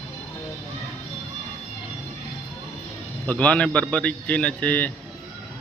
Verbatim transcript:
ભગવાને બરબરી છે ને છે